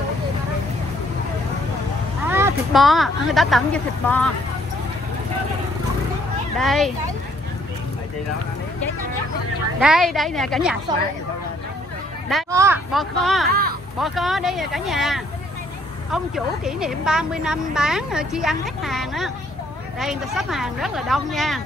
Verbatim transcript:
À, thịt bò, người ta tặng cho thịt bò. Đây. Đây, đây nè cả nhà. Đây, kho, bò kho. Bò kho đây nè cả nhà. Ông chủ kỷ niệm ba mươi năm bán chi ăn khách hàng á. Đây người ta xếp hàng rất là đông nha.